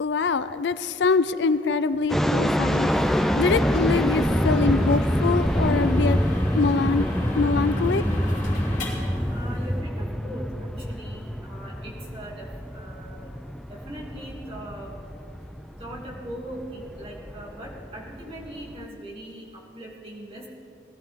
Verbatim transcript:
Wow, that sounds incredibly powerful. Did it leave you feeling hopeful or a bit melan- melancholic? Uh, you hit of both actually. Uh, it's uh, def- uh, definitely the thought provoking, like, uh, but ultimately it has very uplifting message.